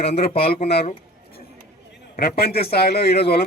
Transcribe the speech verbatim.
అందరూ పాల్గొన్నారు. ప్రపంచ స్థాయిలో ఈరోజు